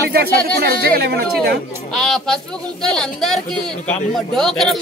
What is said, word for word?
పసుపు కుంకాలు అందరికి డోకర